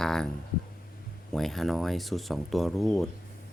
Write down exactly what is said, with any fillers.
ทางหวยฮานอยสูตรสองตัวรูด